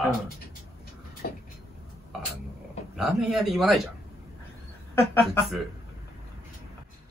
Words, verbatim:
うん、あのラーメン屋で言わないじゃん普通